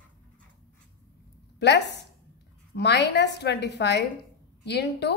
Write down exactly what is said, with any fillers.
plus minus twenty-five into